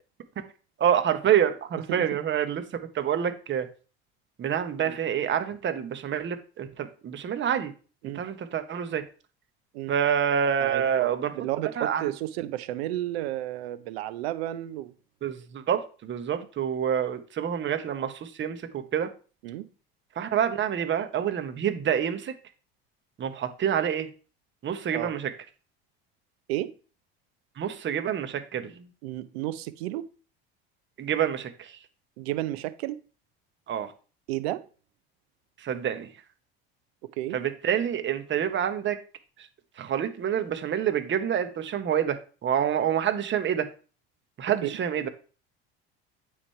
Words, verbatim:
اه حرفيا حرفيا انا لسه كنت بقول لك بنعمل بقى فيها ايه. عارف انت البشاميل اللي انت البشاميل عادي، انت مم. عارف انت بتعمله ازاي. ف مم. عارف عارف اللي بنحط هو بقى بتحط عن- صوص البشاميل آه، بال- على اللبن و... بالظبط بالظبط، وتسيبهم لغايه لما الصوص يمسك وكده. مم. فاحنا بقى بنعمل ايه بقى اول لما بيبدأ يمسك، نقوم حاطين عليه ايه، نص جبن اه مشكل. ايه. نص جبن مشكل. ن- نص كيلو جبن مشكل. جبن مشكل. اه ايه ده؟ صدقني. اوكي. فبالتالي انت بيبقى عندك خليط من البشاميل بالجبنه، انت مش فاهم هو ايه ده، هو هو محدش فاهم ايه ده، محدش اوكي. فاهم ايه ده.